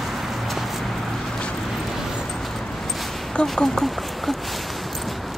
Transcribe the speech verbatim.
Come, come, come, come, come.